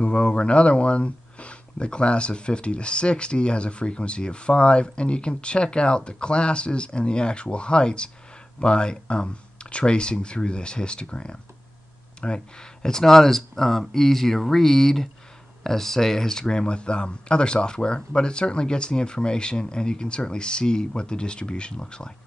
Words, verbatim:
Move over another one. The class of fifty to sixty has a frequency of five, and you can check out the classes and the actual heights by um, tracing through this histogram. Right? It's not as um, easy to read as, say, a histogram with um, other software, but it certainly gets the information, and you can certainly see what the distribution looks like.